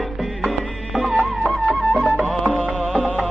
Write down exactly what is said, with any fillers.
(no speech)